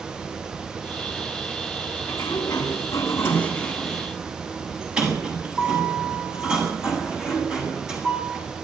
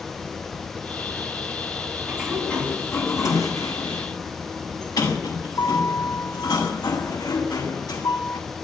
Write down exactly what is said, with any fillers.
(no speech)